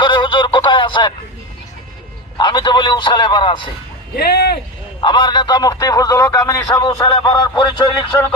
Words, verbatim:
করে হুজুর কোথায় আছেন? আমি তো বলি উসালে পাড়া আছি। আমার নেতা মুফতি ফজলুল হক আমিনী সাহেব উসালে পাড়ার পরিচয় লিখছেন।